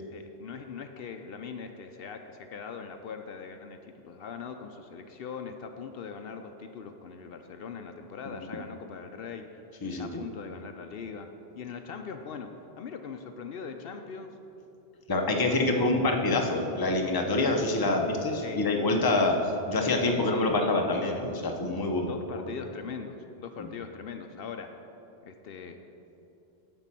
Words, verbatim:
eh, no, es, no es que Lamine este, se, ha, se ha quedado en la puerta de grandes títulos, ha ganado con su selección, está a punto de ganar dos títulos con el Barcelona en la temporada, ya ganó Copa del Rey, sí, está sí, a punto sí. de ganar la Liga. Y en la Champions, bueno, a mí lo que me sorprendió de Champions... Claro, hay que decir que fue un partidazo, la eliminatoria, no sé si la viste, sí. ida y vuelta, yo hacía tiempo que no me lo pasaba también, o sea, fue muy bueno. Dos partidos tremendos, dos partidos tremendos. Ahora, este...